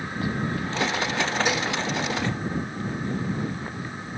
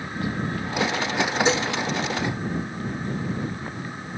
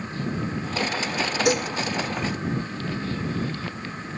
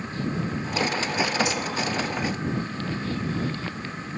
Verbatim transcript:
(no speech)